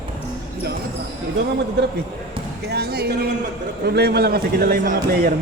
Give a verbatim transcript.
Ikaw nga magdadrop eh. Kaya nga eh. Problema lang kasi kilala yung mga player mo.